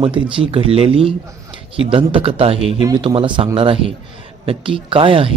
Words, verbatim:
मध्ये जी घडलेली ही दंतकथा आहे ही मी तुम्हाला सांगणार आहे. नक्की काय आहे